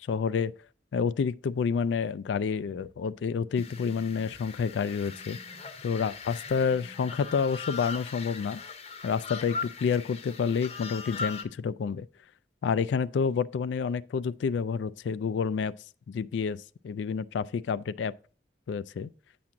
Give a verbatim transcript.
শহরে আ অতিরিক্ত পরিমাণে গাড়ি অতি অতিরিক্ত পরিমাণে সংখ্যায় গাড়ি রয়েছে। তো রাস্তার সংখ্যা তো অবশ্য বাড়ানো সম্ভব না। রাস্তাটা একটু ক্লিয়ার করতে পারলেই মোটামুটি জ্যাম কিছুটা কমবে। আর এখানে তো বর্তমানে অনেক প্রযুক্তির ব্যবহার হচ্ছে, গুগল ম্যাপস, জিপিএস, এই বিভিন্ন ট্রাফিক আপডেট অ্যাপ রয়েছে।